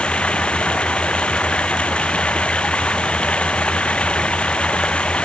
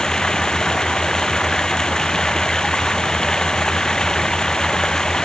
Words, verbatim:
(no speech)